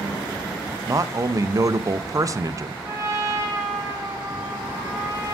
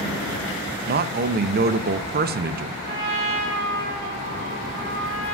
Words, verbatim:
Not only notable personages,